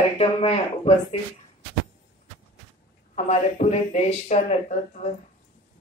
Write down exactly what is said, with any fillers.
कार्यक्रम में उपस्थित हमारे पूरे देश का नेतृत्व